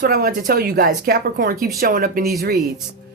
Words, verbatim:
That's what I wanted to tell you guys. Capricorn keeps showing up in these reads.